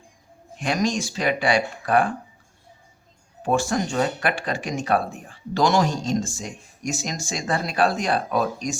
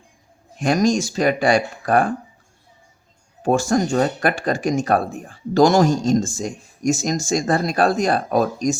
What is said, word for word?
hemisphere type का portion जो है कट करके निकाल दिया, दोनों ही इंड से, इस इंड से इधर निकाल दिया और इस